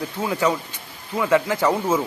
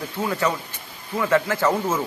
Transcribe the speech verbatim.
தூணை சவு தூணை தட்டினா சவுண்டு வரும்.